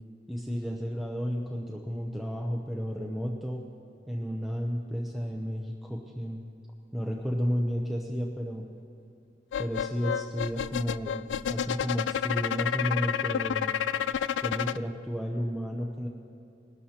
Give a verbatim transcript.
y sí, ya se graduó y encontró como un trabajo, pero remoto, en una empresa de México que no recuerdo muy bien qué hacía, pero, pero sí estudia como, hace como estudios más o menos de cómo interactúa el humano con